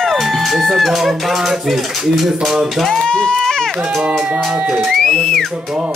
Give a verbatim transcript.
It's a bomb party, it's a fantastic. It's a bomb party, it's a bomb